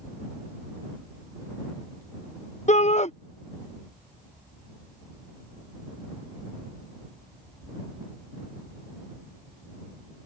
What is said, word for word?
Kill him!